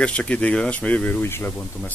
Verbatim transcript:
Ez csak ideiglenes, mert jövőre úgyis lebontom ezt.